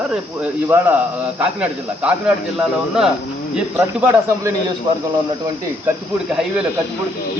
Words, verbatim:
రేపు ఇవాళ కాకినాడ జిల్లా కాకినాడ జిల్లాలో ఉన్న ఈ ప్రతిపాడు అసెంబ్లీ నియోజకవర్గంలో ఉన్నటువంటి కత్తిపూడికి హైవేలో కత్తిపూడికి